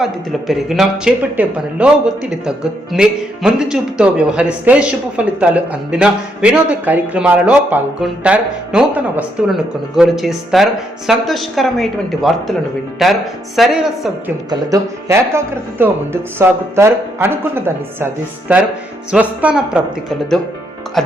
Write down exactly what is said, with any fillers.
బాధ్యతలు పెరిగినా చేపట్టే పనిలో ఒత్తిడి తగ్గుతుంది. ముందు చూపుతో వ్యవహరిస్తే శుభ ఫలితాలు అందిన వినోద కార్యక్రమాలలో పాల్గొంటారు. నూతన వస్తువులను కొనుగోలు చేస్తారు. సంతోషకరమైనటువంటి వార్తలను వింటారు. శరీర సౌఖ్యం కలదు. ఏకాగ్రతతో ముందుకు సాగుతారు. అనుకున్న దాన్ని సాధిస్తారు. స్వస్థాన ప్రాప్తి కలదు.